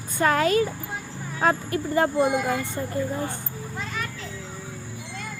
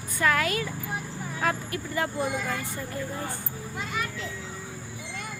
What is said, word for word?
Side அப் இப்படி தான் போகணும் கைஸ். Okay guys,